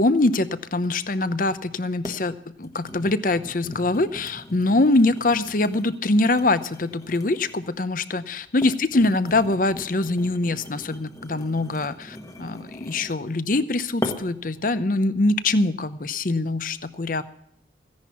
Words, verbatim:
помнить это, потому что иногда в такие моменты ся как-то вылетает все из головы. Но мне кажется, я буду тренировать вот эту привычку, потому что, ну, действительно, иногда бывают слезы неуместно, особенно когда много а, еще людей присутствует. То есть, да, ну, ни к чему как бы сильно уж такой ряд